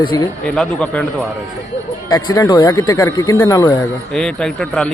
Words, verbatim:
ਸੀਗੇ ਇਹ ਲਾਧੂ ਕਾ ਪਿੰਡ ਤੋਂ ਆ ਰਹੇ ਸੀ। ਐਕਸੀਡੈਂਟ ਹੋਇਆ ਕਿਤੇ ਕਰਕੇ, ਕਿੰਦੇ ਨਾਲ ਹੋਇਆ ਹੈਗਾ? ਇਹ ਟਰੈਕਟਰ ਟਰਾਲੀ